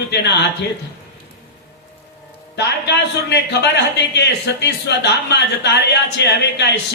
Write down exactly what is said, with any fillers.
તેના હાથે થાય. તારકાસુરને ખબર હતી કે સતી સ્વધામમાં જતા રહ્યા છે, હવે કાંઈ